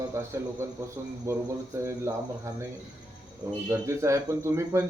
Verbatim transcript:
अशा लोकांपासून बरोबर लांब राहणे गरजेचं आहे. पण तुम्ही पण